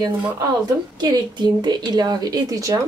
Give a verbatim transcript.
yanıma aldım. Gerektiğinde ilave edeceğim.